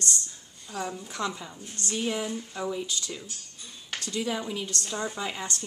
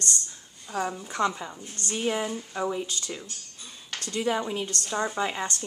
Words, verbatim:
this um, compound, Z N O H two. To do that, we need to start by asking